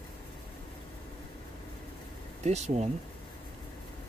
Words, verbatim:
This one